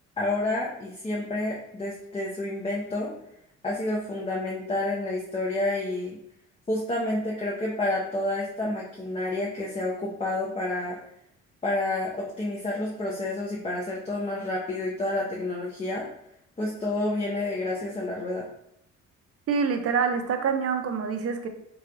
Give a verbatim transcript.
Ahora y siempre desde su invento ha sido fundamental en la historia y justamente creo que para toda esta maquinaria que se ha ocupado para, para optimizar los procesos y para hacer todo más rápido y toda la tecnología, pues todo viene de gracias a la rueda. Sí, literal, está cañón, como dices, que